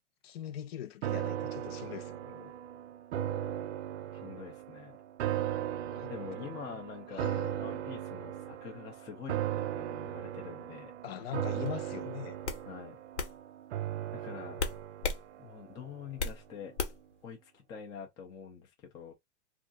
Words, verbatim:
気にできる時じゃないとちょっとしんどいっすよね。しんどいっすね。でも今なんかワンピースの作画がすごいって言われてるんで。あ、なんか言いますよね。はい。だからもうどうにかして追いつきたいなと思うんですけど、